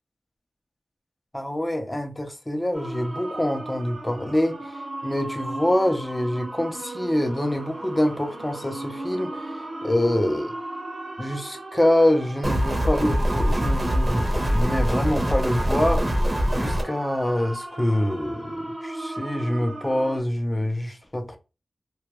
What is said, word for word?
Ah ouais, Interstellar, j'ai beaucoup entendu parler, mais tu vois, j'ai j'ai comme si euh, donné beaucoup d'importance à ce film euh, jusqu'à je ne veux pas le vo- je ne voulais vraiment pas le voir jusqu'à ce que tu sais, je me pose, je, je sois